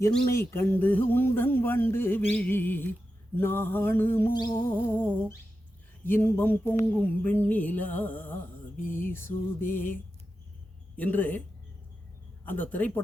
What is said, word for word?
என்னை கண்டு உந்தன் வண்டு விழி நாணுமோ இன்பம் பொங்கும் வெண்ணிலா வீசுதே என்று அந்த திரைப்படம்